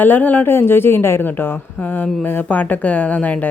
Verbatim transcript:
എല്ലാവരും നല്ലതായിട്ട് എൻജോയ് ചെയ്യുന്നുണ്ടായിരുന്നു കേട്ടോ. പാട്ടൊക്കെ നന്നായിട്ടുണ്ടായിരുന്നു.